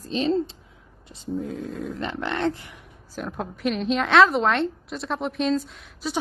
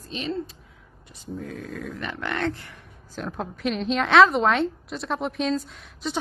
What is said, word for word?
in. Just move that back. So I'm going to pop a pin in here, out of the way, just a couple of pins, just to